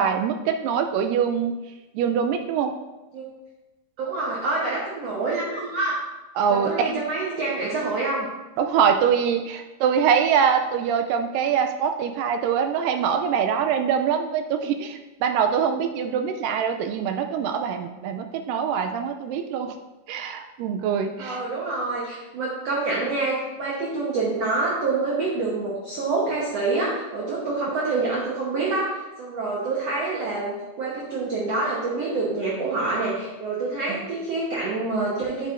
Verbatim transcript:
bài mất kết nối của Dương Dương Romix đúng không? Đúng rồi, ơi bài đó cũng nổi lắm luôn á. Bà có Ừ, nghe trên mấy trang mạng xã hội không? đúng rồi, tôi tôi thấy à, tôi vô trong cái à, Spotify tôi á, nó hay mở cái bài đó random lắm với tôi. Ban đầu tôi không biết Dương Domic là ai đâu, tự nhiên mà nó cứ mở bài bài mất kết nối hoài xong đó tôi biết luôn. Buồn cười. Ờ đúng rồi, mà công nhận nha, qua cái chương trình đó tôi mới biết được một số ca sĩ á, hồi trước tôi không có theo dõi, tôi không biết á, xong rồi tôi thấy là qua cái chương trình đó là tôi biết được nhạc của họ nè, rồi tôi thấy cái khía cạnh mà trên cái